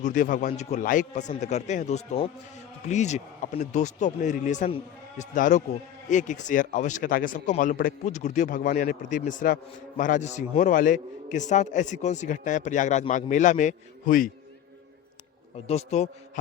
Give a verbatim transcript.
गुरुदेव भगवान जी को लाइक पसंद करते हैं दोस्तों, तो प्लीज़ अपने दोस्तों, अपने रिलेशन, रिश्तेदारों को एक एक शेयर अवश्य करें ताकि सबको मालूम पड़े पूज्य गुरुदेव भगवान यानी प्रदीप मिश्रा महाराज सिंहोर वाले के साथ ऐसी कौन सी घटनाएं प्रयागराज माघ मेला में हुई। और दोस्तों